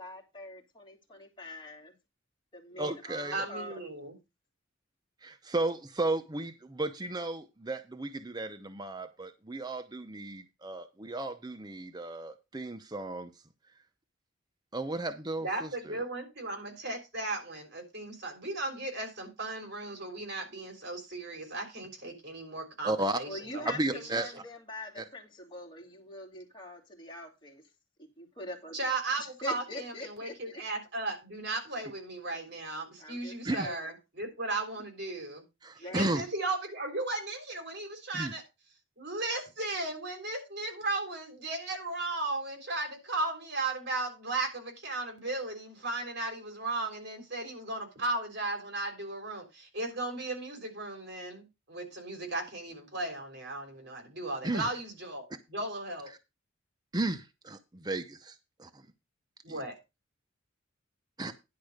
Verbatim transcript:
July third, twenty twenty-five. The okay. I mean, so so we, but you know that we could do that in the mod, but we all do need, uh, we all do need uh theme songs. Oh, what happened to old That's sister? A good one too. I'm gonna text that one, a theme song. We gonna get us some fun rooms where we not being so serious. I can't take any more conversations. Oh, I, well, you have to run them by the principal, or you will get called to the office if you put up a. Child, I will call him and wake his ass up. Do not play with me right now. Excuse you, sir. This is what I want to do. And since he over here, you wasn't in here when he was trying to. Listen, when this Negro was dead wrong and tried to call me out about lack of accountability, finding out he was wrong, and then said he was going to apologize when I do a room. It's going to be a music room then with some music I can't even play on there. I don't even know how to do all that. But I'll use Joel. Joel will help. Uh, Vegas. Um, what?